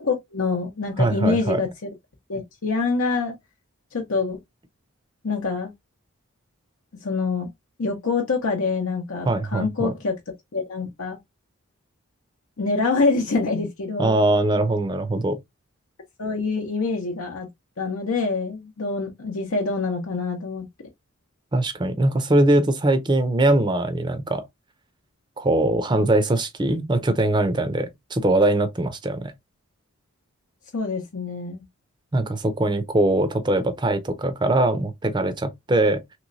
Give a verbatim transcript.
国のなんかはいイメージはいはい。が強くて、治安がちょっとなんかその旅行とかでなんかはいはい観光はい。客としてなんか狙われるじゃないですけど、ああ、なるほどなるほど。そういうイメージがあったので、どう、実際どうなのかなと思って。確かになんかそれで言うと最近ミャンマーになんかこう犯罪組織の拠点があるみたいなんで、ちょっと話題になってましたよね。そうですね。なんかそこにこう、例えばタイとかから持ってかれちゃって、